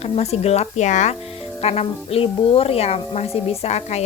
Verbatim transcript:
kan masih gelap ya, karena libur ya masih bisa kayak